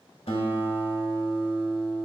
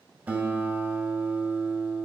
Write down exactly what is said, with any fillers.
(no speech)